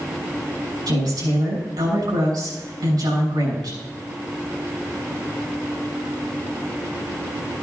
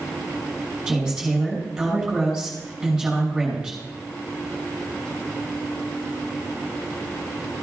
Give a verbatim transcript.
James Taylor, Albert Gross, and John Brainerd.